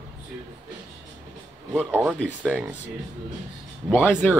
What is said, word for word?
What are these things? Why is there